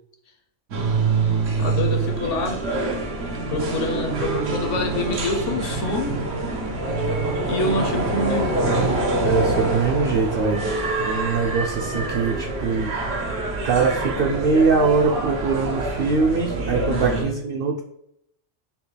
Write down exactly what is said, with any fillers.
A doida ficou lá procurando, quando vai ver, me deu foi um som e eu achei que foi bom. É, foi do mesmo jeito, velho. Um negócio assim que, tipo, o cara fica meia hora procurando o filme, aí quando dá quinze minutos,